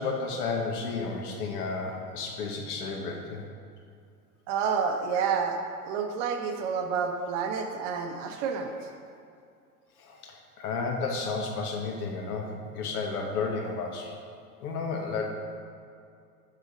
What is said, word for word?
So as a museum hosting a space exhibit. Oh, yeah. Looks like it's all about planets and astronauts. And that sounds fascinating, you know, because I love learning about, you know, learning